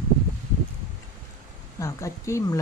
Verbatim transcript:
Nào, cái chim